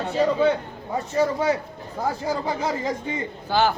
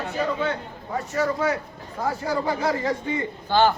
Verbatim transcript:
पाचशे रुपये पाचशे रुपये सहाशे रुपये कर एस टी